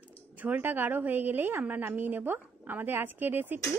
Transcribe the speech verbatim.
ঝোলটা গাঢ় হয়ে গেলেই আমরা নামিয়ে নেব। আমাদের আজকের রেসিপি